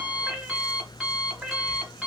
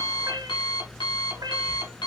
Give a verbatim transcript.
(no speech)